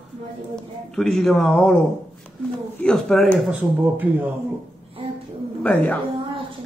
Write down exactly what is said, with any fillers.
Tu dici che è una holo? No. Io spererei che fosse un po' più di holo. Vediamo.